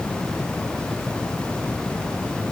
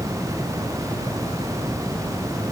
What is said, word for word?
(no speech)